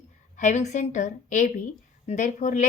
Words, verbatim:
having center A B, therefore